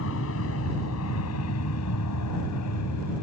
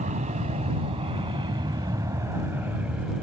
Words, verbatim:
(no speech)